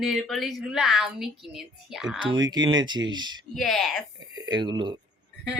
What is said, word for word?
Nail polish গুলো আমি কিনেছি। তুই কিনেছিস? ইয়েস। এগুলো